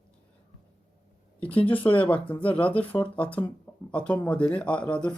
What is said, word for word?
İkinci soruya baktığımızda Rutherford atom, atom modeli Rutherford